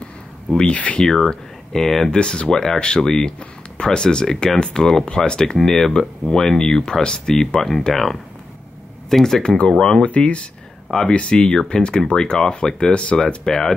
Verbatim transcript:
leaf here, and this is what actually presses against the little plastic nib when you press the button down. Things that can go wrong with these: obviously your pins can break off like this, so that's bad.